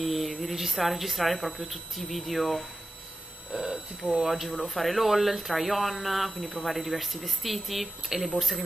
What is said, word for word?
di, di registrare, registrare proprio tutti i video, eh, tipo oggi volevo fare l'haul, il try on, quindi provare diversi vestiti e le borse che